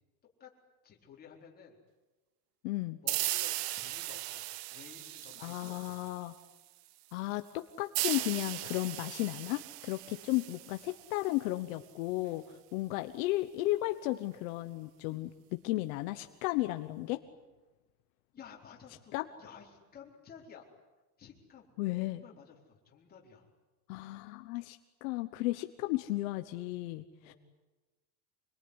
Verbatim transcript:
똑같이 조리하면은 음. 먹을 때 좀 재미가 없어요. 왜 있는 건 알고 와도. 아. 아 똑같은 그냥 그런 맛이 나나? 그렇게 좀 뭔가 색다른 그런 게 없고 뭔가 일 일괄적인 그런 좀 느낌이 나나? 식감이랑 이런 게? 야 맞았어. 식감? 야 이 깜짝이야. 식감. 왜? 정말 맞았어. 정답이야. 아 식감. 그래 식감 중요하지.